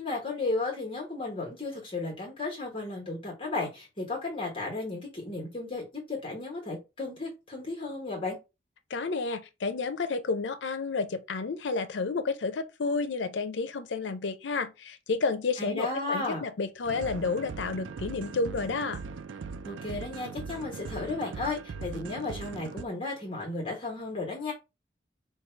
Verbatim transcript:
Nhưng mà có điều á, thì nhóm của mình vẫn chưa thực sự là gắn kết sau vài lần tụ tập đó bạn. Thì có cách nào tạo ra những cái kỷ niệm chung cho giúp cho cả nhóm có thể thân thiết thân thiết hơn hông nhờ bạn? Có nè, cả nhóm có thể cùng nấu ăn rồi chụp ảnh hay là thử một cái thử thách vui như là trang trí không gian làm việc ha. Chỉ cần chia sẻ Hay một cái khoảnh khắc đó! đặc biệt thôi á là đủ để tạo được kỷ niệm chung rồi đó. OK đó nha, chắc chắn mình sẽ thử đó bạn ơi. Vậy thì nếu mà sau này của mình á, thì mọi người đã thân hơn rồi đó nha.